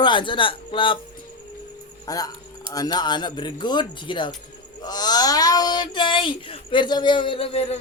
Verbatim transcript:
Rans anak klap. Anak anak anak very good. Sige daw. Oh, day. Pero sabi, pero pero